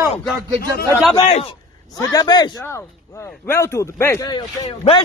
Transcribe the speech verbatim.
Tchau, tchau, beijo. Você quer beijo? Tchau. Well, tudo. Beijo. Okay, okay, okay. Beijo.